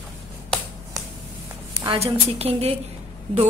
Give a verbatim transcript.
आज हम सीखेंगे दो